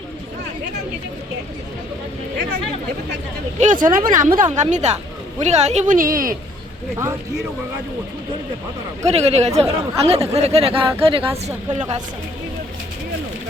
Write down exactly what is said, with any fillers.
이거 전화번호 아무도 안 갑니다. 우리가 이분이 어? 뒤로 가가지고 춤터는데 받아라. 그래 그래 저 안 갔다 그래 그래 가 그래 갔어. 걸로 갔어.